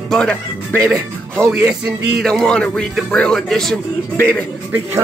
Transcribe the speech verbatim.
butter, baby. Oh yes indeed, I wanna read the Braille edition, baby, because